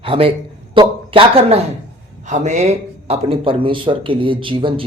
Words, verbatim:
हमें तो क्या करना है, हमें अपने परमेश्वर के लिए जीवन